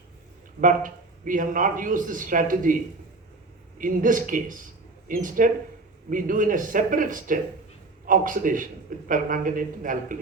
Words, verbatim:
But we have not used this strategy in this case. Instead, we do in a separate step oxidation with permanganate and alkali.